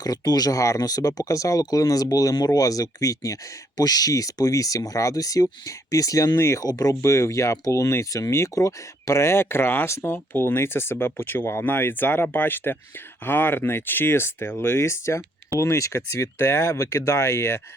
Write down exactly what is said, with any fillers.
дуже гарно себе показало, коли у нас були морози в квітні по шість, по вісім градусів. Після них обробив я полуницю мікро. Прекрасно полуниця себе почувала. Навіть зараз, бачите, гарне, чисте листя. Полуничка цвіте, викидає